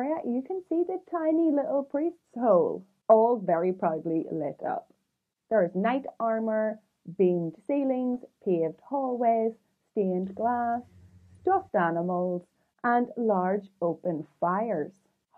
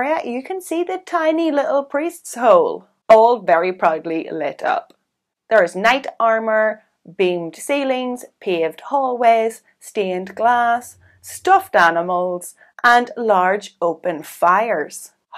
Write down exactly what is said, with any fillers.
you can see the tiny little priest's hole, all very proudly lit up. There is knight armour, beamed ceilings, paved hallways, stained glass, stuffed animals, and large open fires.